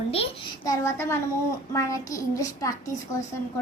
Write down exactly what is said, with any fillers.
తర్వాత మనము మనకి ఇంగ్లీష్ ప్రాక్టీస్ కోసం